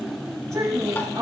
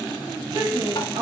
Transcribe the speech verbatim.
Certainly